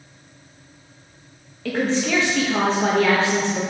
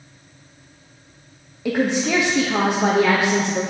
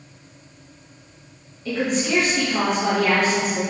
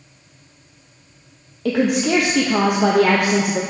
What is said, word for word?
It could scarce be caused by the absence of a